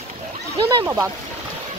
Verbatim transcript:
Nu mai mă bag.